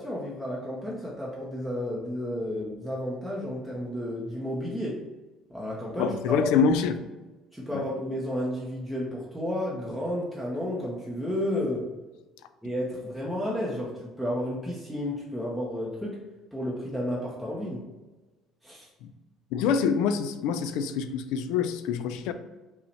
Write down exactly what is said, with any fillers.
Vivre à la campagne, ça t'apporte des, des, des avantages en termes d'immobilier. À la campagne, c'est vrai que c'est moins cher. Tu peux avoir une maison individuelle pour toi, grande, canon, comme tu veux, et être vraiment à l'aise. Genre, tu peux avoir une piscine, tu peux avoir un truc pour le prix d'un appart en ville. Et tu vois, moi, c'est ce que, ce, que, ce que je veux, c'est ce que je recherche.